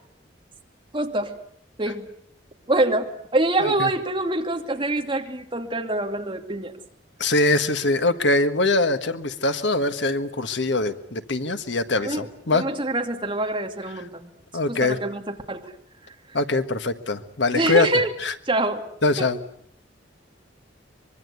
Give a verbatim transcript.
Justo, sí. Bueno, oye, ya me Ok. voy, tengo mil cosas que hacer y estoy aquí tonteando hablando de piñas. Sí, sí, sí. Ok, voy a echar un vistazo a ver si hay un cursillo de, de piñas y ya te Mm, aviso. ¿Va? Muchas gracias, te lo voy a agradecer un montón. Es Ok, justo lo que me hace falta. ok, perfecto. Vale, cuídate. Chao. Chao, chao.